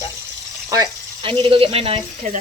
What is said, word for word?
Alright, I need to go get my knife because I